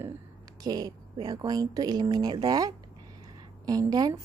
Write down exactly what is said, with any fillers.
Okay, we are going to eliminate that, and then